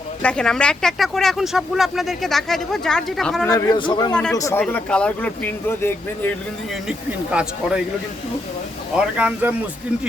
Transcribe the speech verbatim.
দেখেন আমরা একটা একটা করে এখন সবগুলো আপনাদেরকে দেখায় দেব, যার যেটা ভালো লাগবে সবাই মতো সবগুলো কালারগুলো প্রিন্ট করে দেখবেন। এগুলো কিন্তু ইউনিক প্রিন্ট কাজ করা, এগুলো কিন্তু অর্গানজা মুসলিম